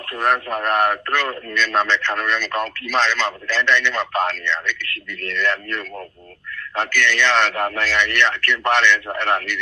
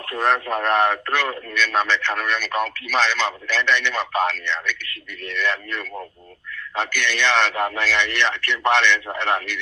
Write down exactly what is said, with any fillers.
ဆိုတော့ဆိုတာသူတို့အနေနဲ့နာမည်ခံလို့လည်းမကောင်းပြီးမှလည်းမှတိုင်းတိုင်းနဲ့မှပါနေရတယ်ကရှိပြည်နယ်ကမြို့မဟုတ်ဘူးအကင်ရတာနိုင်ငံရေးအကျဉ်းပါတယ်ဆိုတော့အဲ့ဒါလေး